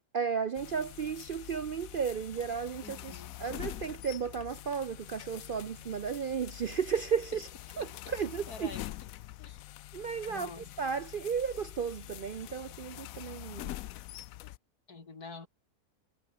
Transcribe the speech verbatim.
É, a gente assiste o filme inteiro. Em geral, a gente assiste. Às vezes tem que ter, botar umas pausas, que o cachorro sobe em cima da gente. Coisa assim. Peraí. Mas ah, faz parte. E é gostoso também. Então, assim, a gente também. Não.